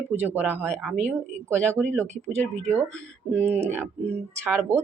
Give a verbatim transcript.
পুজো করা হয়। আমিও কোজাগরী লক্ষ্মী পুজোর ভিডিও ছাড়বো।